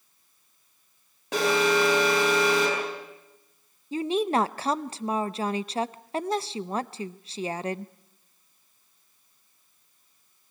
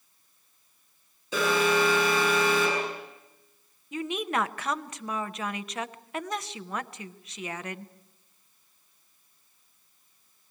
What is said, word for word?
You need not come tomorrow, Johnny Chuck, unless you want to, she added.